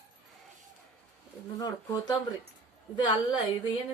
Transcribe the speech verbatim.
ಇದು ನೋಡಿ ಕೊತ್ತಂಬರಿ, ಇದು ಅಲ್ಲ, ಇದು ಏನು